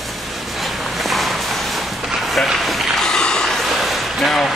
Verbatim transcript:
Okay. Now,